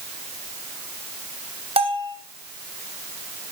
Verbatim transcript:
(no speech)